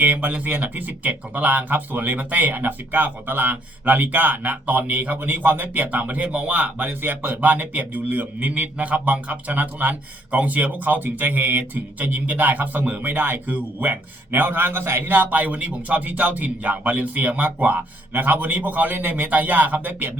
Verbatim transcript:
เกมบาเลนเซียอันดับที่สิบเจ็ดของตารางครับส่วนเลวันเต้อันดับสิบเก้าของตารางลาลิก้าณตอนนี้ครับวันนี้ความได้เปรียบต่างประเทศมองว่าบาเลนเซียเปิดบ้านได้เปรียบอยู่เหลื่อมนิดๆนะครับบังคับชนะเท่านั้นกองเชียร์พวกเขาถึงจะเฮถึงจะยิ้มกันได้ครับเสมอไม่ได้คือหูแหว่งแนวทางกระแสที่น่าไปวันนี้ผมชอบที่เจ้าถิ่นอย่างบาเลนเซียมากกว่านะครับวันนี้พวกเขาเล่นในเมตาย่าครับได้เปรียบ